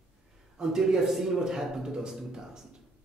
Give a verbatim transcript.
until you have seen what happened to those two thousand.